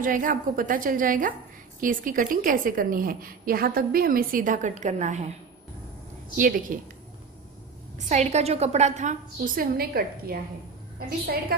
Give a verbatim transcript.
जाएगा, आपको पता चल जाएगा कि इसकी कटिंग कैसे करनी है। यहाँ तक भी हमें सीधा कट करना है। ये देखिए, साइड का जो कपड़ा था उसे हमने कट किया है। अभी साइड का